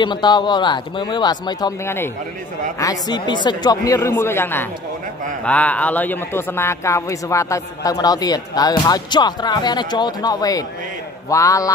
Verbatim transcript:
มันต่อว่าจะไม่ไม่ว่าสมัยทอมยังไงนี่ไอซีพีสจอบนี่รึมือกันอย่างน่ะบ่าเอาเลยยังมาตัวสนากาวิศวะตั้งตั้งมาดาวเตียนแต่หาจ่อตราเวนะโจทนอเววา